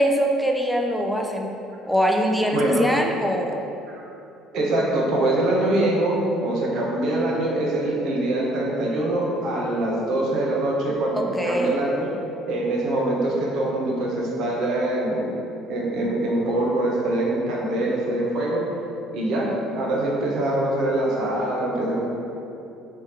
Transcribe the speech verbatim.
¿Eso qué día lo hacen? ¿O hay un día en Bueno, especial? O... exacto, como es el año viejo, como se cambia el año, es el, el día del treinta y uno a las doce de la noche cuando Ok, cambia el año. En ese momento es que todo el mundo pues estalla en, en, en, en pólvora, estalla en candela, estalla en fuego y ya, ahora sí empieza a hacer el asado, empieza